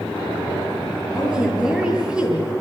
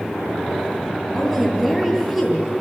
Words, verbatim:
Only a very few